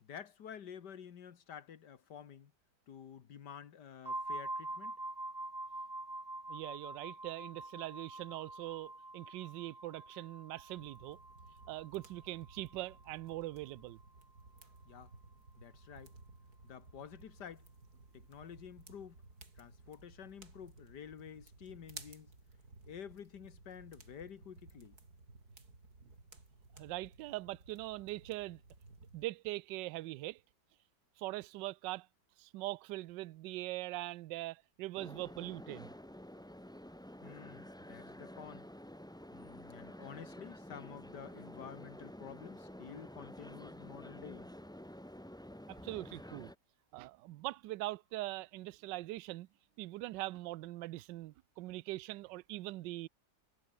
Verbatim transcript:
That's why labor unions started uh, forming to demand uh, fair treatment. Yeah, you're right. Uh, industrialization also increased the production massively, though. Uh, goods became cheaper and more available. Yeah, that's right. The positive side, technology improved, transportation improved, railway, steam engines, everything expanded very quickly. Right, uh, but you know, nature did take a heavy hit. Forests were cut, smoke filled with the air, and uh, rivers were polluted. Hmm, that's the con. Hmm, and honestly, some of the environmental problems still continue in modern days. Absolutely true. Uh, but without uh, industrialization, we wouldn't have modern medicine, communication, or even the